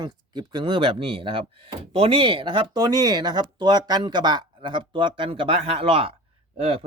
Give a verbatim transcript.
เก็บเครื่องมือแบบนี้นะครับตัวนี้นะครับตัวนี้นะครับตัวกันกระบะนะครับตัวกันกระบะหะล้อเออ